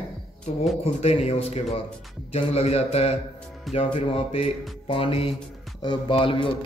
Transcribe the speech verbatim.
तो वो खुलते नहीं है, उसके बाद जंग लग जाता है, या फिर वहाँ पे पानी बाल भी होते